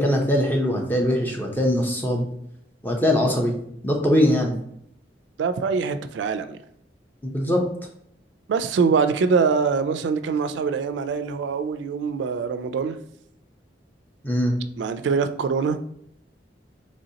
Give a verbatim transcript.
كان هتلاقي الحلو وهتلاقي الوحش وهتلاقي النصاب وهتلاقي العصبي. ده الطبيعي يعني. ده في اي حته في العالم يعني. بالظبط. بس وبعد كده مثلا ده كان مع اصحاب الايام عليا، اللي هو اول يوم رمضان. امم. بعد كده جت كورونا.